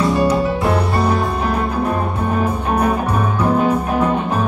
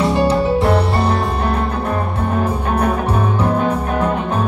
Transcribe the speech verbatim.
(no speech)